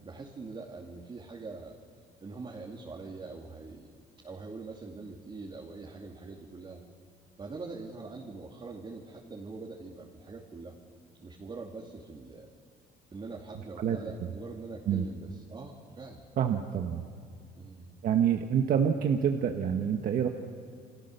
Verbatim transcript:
باحس إن لأ، إن في حاجة إن هم هيقلِّسوا عليّا أو هي أو هيقولوا مثلًا دمي تقيل أو أي حاجة من الحاجات دي كلّها، فده بدأ يظهر عندي مؤخرًا جامد حتى إن هو بدأ يبقى في الحاجات كلّها، مش مجرّد بس في ال في إن أنا في حفلة الحفلات وبتاع لأ، وكده. مجرّد إن أنا إمم. أتكلّم بس، آه فعلًا. فاهمك طبعًا. إمم. يعني أنت ممكن تبدأ يعني أنت إيه رأ